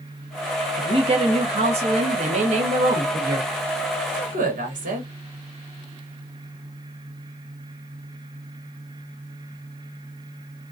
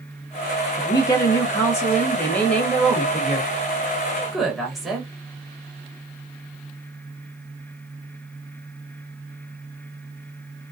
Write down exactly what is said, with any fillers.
If we get a new council in, they may name their own figure. Good, I said.